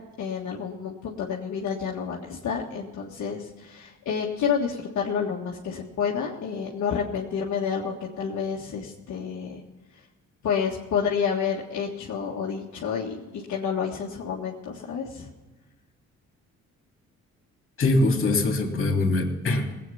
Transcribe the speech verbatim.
en algún punto de mi vida ya no van a estar, entonces eh, quiero disfrutarlo lo más que se pueda, eh, no arrepentirme de algo que tal vez este, pues podría haber hecho o dicho y, y que no lo hice en su momento, ¿sabes? Sí, justo eso se puede volver